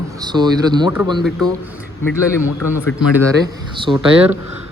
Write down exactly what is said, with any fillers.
So ಇದ್ರದ್ದು motor ಬಂದುಬಿಟ್ಟು ಮಿಡ್ಲಲ್ಲಿ ಮೋಟ್ರನ್ನು fit ಮಾಡಿದ್ದಾರೆ. So tyre